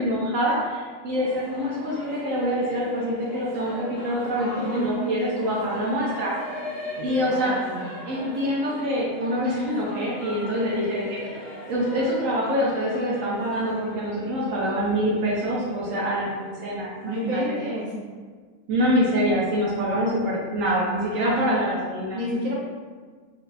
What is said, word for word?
enojada y decía: "¿Cómo es posible que le voy a decir al paciente que lo tengo que picar otra vez porque no quieres tú bajar la muestra?". Y, o sea, entiendo que una vez me enojé y entonces le dije de que: "Es es su trabajo y a ustedes se les están pagando", porque a nosotros nos pagaban mil pesos, o sea, a la quincena, No imagínate. inventes. Una miseria, sí, nos pagaban súper nada, ni siquiera para la gasolina. Ni siquiera